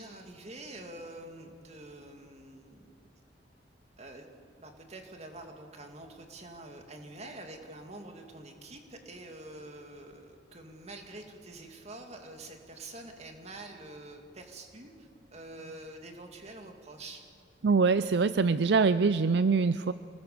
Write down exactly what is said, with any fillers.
Arrivé euh, de euh, bah, peut-être d'avoir donc un entretien euh, annuel avec un membre de ton équipe et euh, que malgré tous tes efforts, euh, cette personne ait mal euh, perçu euh, d'éventuels reproches. Ouais, c'est vrai, ça m'est déjà arrivé, j'ai même eu une fois